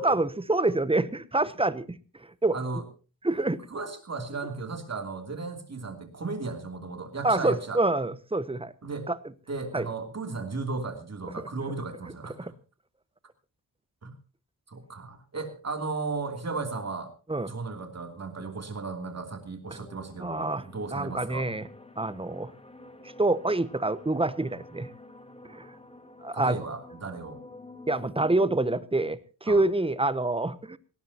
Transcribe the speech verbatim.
多分そうですよね。確かに。でもあの詳しくは知らんけど、確かあのゼレンスキーさんってコメディアンでしょ、もともと。役者、役者。うん、そうですね。はい。で、で、はい、あのプーチンさん柔道家です、柔道家。黒帯とか言ってましたから。そうか。え、あのー、平林さんは、超能力あったら、なんか横島だ、なんかさっきおっしゃってましたけど、どうされますか？なんかね、あの、人をおいとか動かしてみたいですね。例えば誰を？いや、もう誰をとかじゃなくて、急に、あの、